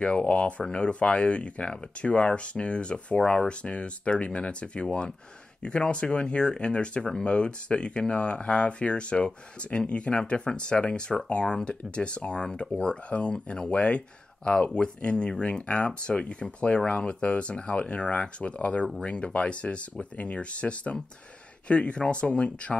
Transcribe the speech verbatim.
go off or notify you. You can have a two hour snooze, a four hour snooze, thirty minutes if you want. You can also go in here and there's different modes that you can uh, have here. So, and you can have different settings for armed, disarmed, or home and away uh, within the Ring app. So you can play around with those and how it interacts with other Ring devices within your system. Here you can also link Chime